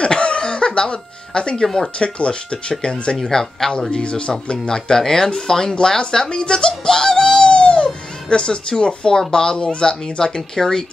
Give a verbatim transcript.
That would... I think you're more ticklish to chickens and you have allergies or something like that. And fine glass, that means it's a bottle! This is two or four bottles, that means I can carry